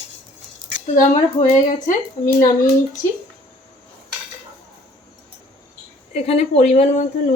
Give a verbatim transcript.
তো আমার হয়ে গেছে, আমি নামিয়ে নিচ্ছি। এখানে পরিমাণ মতো